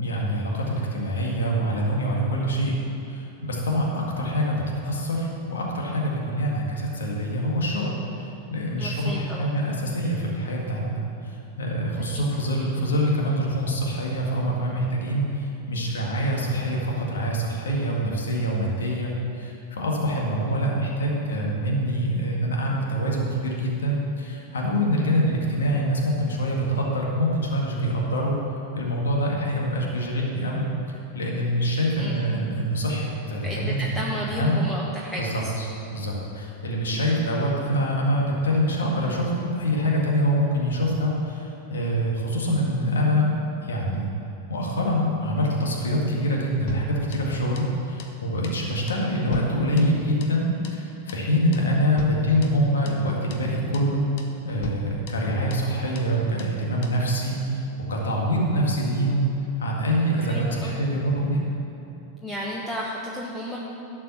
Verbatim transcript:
يعني علاقاتك الاجتماعية وعلى نومي وعلى كل شيء. بس طبعًا أكتر حاجة بتتأثّر وأكتر حاجة بيكون ليها انعكاسات سلبية هو الشغل، لإن الشغل أكيد. حاجة أساسية في الحياة بتاعتنا، آآ خصوصًا في ظِل في ظِل كمان ظروفنا الصحية، فهُم كمان محتاجين مش رعاية صحية فقط، رعاية صحية ونفسية ومادية، فأصبح الموضوع لأ محتاج منّي إن أنا أعمل توازن كبير جدًا. هنقول إن الجانب الاجتماعي الناس ممكن شوية بتقدّر، ممكن شوية مش بيقدّروا، الموضوع ده الحقيقة ما بقاش بيشغلني أوي، لإن مش شايف إن إن إن صحة بقيت بتهتم بيهم الإنسان هم أكتر حاجة أصلًا. بالضبط، بالضبط. اللي مش شايف دوّة أنا أنا بالتالي مش هاقدر أشوف له أي حاجة تانية هو ممكن يشوفها، آآ خصوصًا إن أنا يعني مؤخرًا عملت تصفيات كتيرة جدًا لحاجات كتيرة في شغلي، وما بقيتش باشتغل الوقت قليل جدًا، في حين إن أنا بادّيهم هم الوقت الباقي كلّه آآ كرعاية صحية وكاهتمام نفسي وكتعويض نفسي ليهم عن أي أزمات فهمتك. صحية بيمرّوا بيها. يعني أنت حطيتهم هم